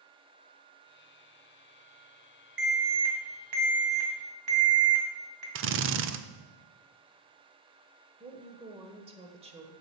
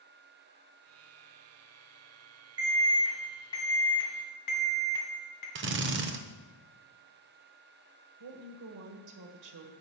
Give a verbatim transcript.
Don't you even want to tell the children?